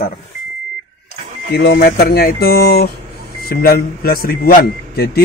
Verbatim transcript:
Kilometernya itu sembilan belas ribuan. Jadi